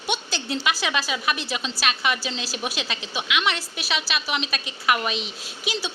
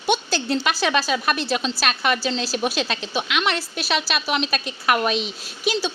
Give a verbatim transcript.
প্রত্যেক দিন পাশের বাসার ভাবি যখন চা খাওয়ার জন্য এসে বসে থাকে, তো আমার স্পেশাল চা তো আমি তাকে খাওয়াই, কিন্তু